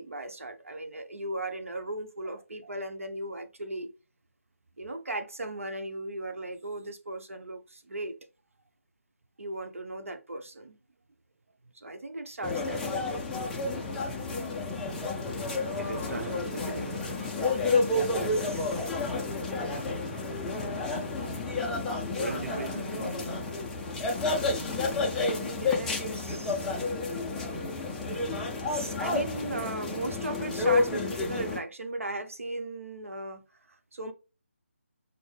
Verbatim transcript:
by start. I mean, uh, you are in a room full of people, and then you actually, you know, catch someone, and you you are like, oh, this person looks great. You want to know that person. So I think it starts there. E kardeşim ne başlayayım? Beş gibi toplar. I mean, uh, most of it starts with physical attraction, but I have seen uh, so